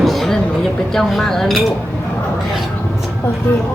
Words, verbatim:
หนูเนี่ยหนูอย่าไปจ้องมากแล้วลูกโอเค